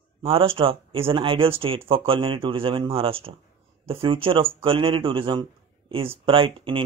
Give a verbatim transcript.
Maharashtra is an ideal state for culinary tourism in Maharashtra. The future of culinary tourism is bright in India.